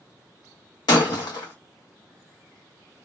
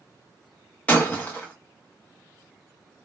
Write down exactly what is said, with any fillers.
(no speech)